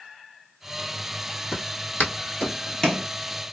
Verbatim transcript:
(no speech)